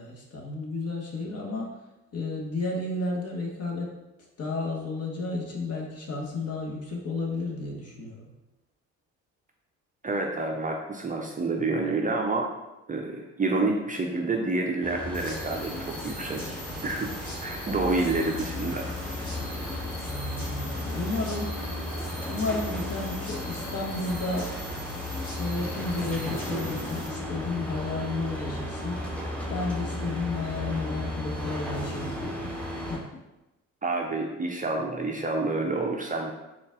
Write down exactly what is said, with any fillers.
İstanbul güzel şehir ama e, diğer illerde rekabet daha az olacağı için belki şansın daha yüksek olabilir diye düşünüyorum. Evet abi haklısın aslında bir yönüyle ama e, ironik bir şekilde diğer illerde de rekabet çok yüksek. Doğu illeri dışında. Umarım, umarım İstanbul'da devletin bir rekosu olursun, istediğin hayalini ulaşırsın. Ben de istediğim hayalini ulaşırsın. Abi inşallah, inşallah öyle olur. Sen